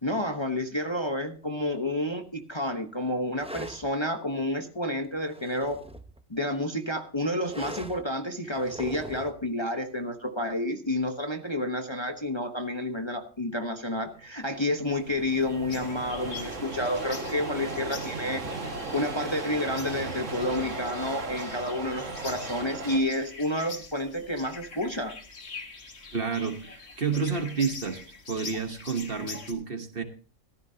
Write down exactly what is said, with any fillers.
No, a Juan Luis Guerra lo ve como un iconic, como una persona, como un exponente del género de la música, uno de los más importantes y cabecilla, claro, pilares de nuestro país, y no solamente a nivel nacional, sino también a nivel de la, internacional. Aquí es muy querido, muy amado, muy escuchado. Creo que Juan Luis Guerra tiene una parte muy grande de, del pueblo dominicano en cada uno de nuestros corazones, y es uno de los exponentes que más se escucha. Claro. ¿Qué otros artistas podrías contarme tú que estén